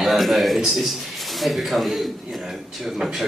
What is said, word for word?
Uh, no, it's, it's, they've become, you know, two of my close